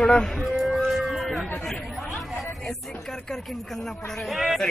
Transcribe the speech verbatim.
थोड़ा ऐसे कर करके निकलना पड़ रहा है।